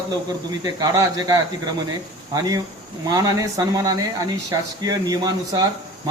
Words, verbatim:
लवकर तुम्ही ते काढा जे काय अतिक्रमण आहे आणि मानाने सन्मानाने आणि शासकीय नियमानुसार